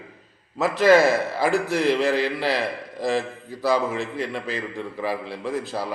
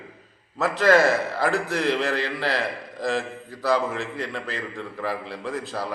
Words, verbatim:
மற்ற அடுத்து வேறு என்ன கிதாபுகளுக்கு என்ன பெயரிட்டு இருக்கிறார்கள் என்பது இன்ஷா அல்லாஹ்